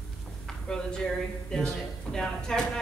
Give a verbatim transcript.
Brother Jerry, down yes. at down at Tabernacle.